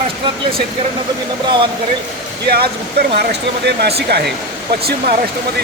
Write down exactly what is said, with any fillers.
महाराष्ट्रातल्या शेतकऱ्यांना तर मी नम्र आवाहन करेल की आज उत्तर महाराष्ट्रामध्ये नाशिक आहे, पश्चिम महाराष्ट्रामध्ये